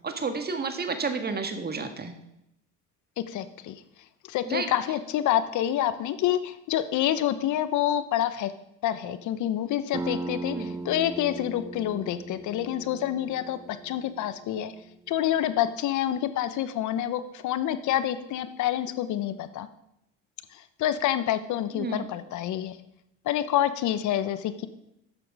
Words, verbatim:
और छोटी सी उम्र से ही बच्चा बिगड़ना शुरू हो जाता है। Exactly exactly right. काफ़ी अच्छी बात कही आपने कि जो एज होती है वो बड़ा फैक्टर है, क्योंकि मूवीज जब देखते थे तो एक एज ग्रुप के लोग देखते थे, लेकिन सोशल मीडिया तो बच्चों के पास भी है। छोटे छोटे बच्चे हैं, उनके पास भी फ़ोन है, वो फ़ोन में क्या देखते हैं पेरेंट्स को भी नहीं पता। तो इसका इम्पैक्ट तो उनके ऊपर हम्म। पड़ता ही है। पर एक और चीज़ है जैसे कि